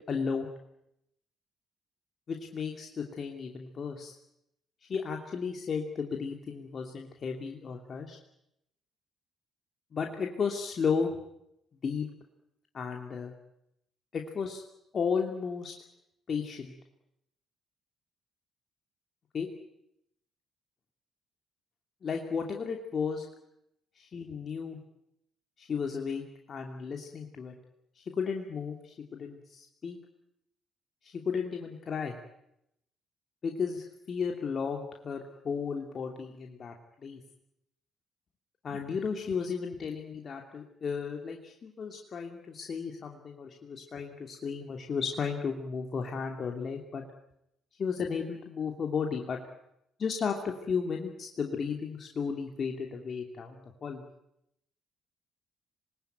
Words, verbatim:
alone, which makes the thing even worse. She actually said the breathing wasn't heavy or rushed, but it was slow, deep, and uh, it was almost patient. Okay, like whatever it was, she knew she was awake and listening to it. She couldn't move, she couldn't speak, she couldn't even cry because fear locked her whole body in that place. And you know, she was even telling me that, uh, like, she was trying to say something, or she was trying to scream, or she was trying to move her hand or leg, but she was unable to move her body. But just after a few minutes, the breathing slowly faded away down the hallway.